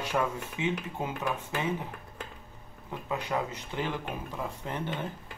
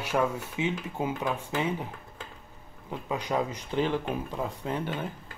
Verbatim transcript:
chave Phillips como para fenda, tanto para chave estrela como para fenda, né?